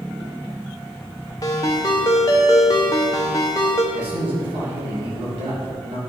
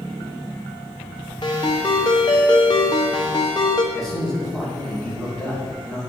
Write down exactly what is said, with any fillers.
As soon as the clock looked up,